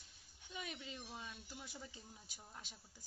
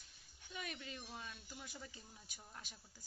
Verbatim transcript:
Hello everyone, তোমরা সবাই কেমন আছো? আশা করতেছি